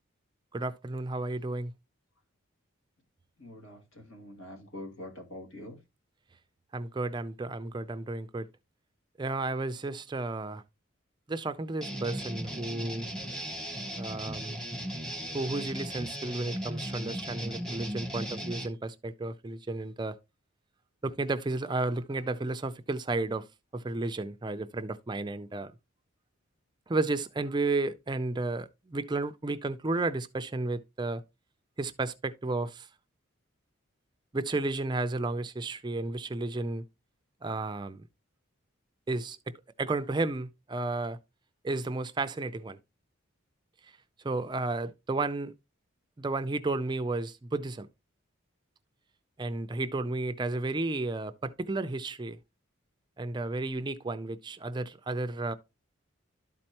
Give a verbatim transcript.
Good afternoon. How are you doing? Good afternoon. I'm good. What about you? I'm good. I'm do- I'm good. I'm doing good. You know, I was just uh just talking to this person who um who who's really sensible when it comes to understanding like religion point of views and perspective of religion and the looking at the phys- uh, looking at the philosophical side of of religion. Uh, a friend of mine and uh, it was just and we and uh, we cl- we concluded our discussion with uh, his perspective of which religion has the longest history and which religion um, is ac- according to him uh, is the most fascinating one. So uh, the one the one he told me was Buddhism, and he told me it has a very uh, particular history and a very unique one, which other other uh,